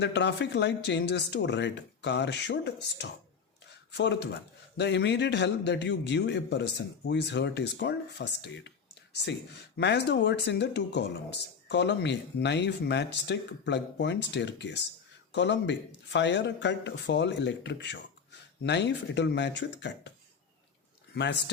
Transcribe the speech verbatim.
The traffic light changes to red. Car should stop. Fourth one, the immediate help that you give a person who is hurt is called first aid. See, match the words in the two columns. Column A, knife, matchstick, plug point, staircase. Column B, fire, cut, fall, electric shock. Knife, it will match with cut. Matchstick.